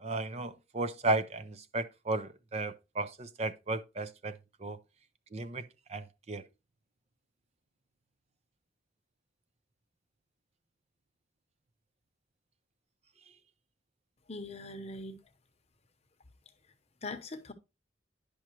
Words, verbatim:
uh, you know, foresight and respect for the process that work best when grow, limit, and care. Yeah, right. That's a thought.